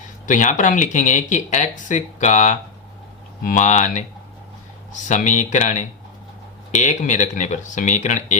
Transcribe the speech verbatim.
तो यहाँ पर हम लिखेंगे कि x का मान समीकरण एक में रखने पर, समीकरण